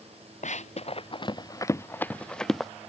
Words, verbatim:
(no speech)